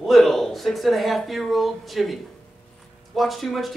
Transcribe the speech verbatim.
Little six and a half year old Jimmy watched too much T V.